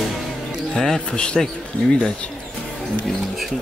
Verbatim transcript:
Hä, versteckt. Nie widać. Irgendwie so ein Schild.